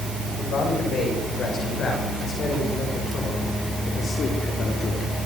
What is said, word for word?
Body debate, rest, and battle, spending the trouble, and sleep could not do it.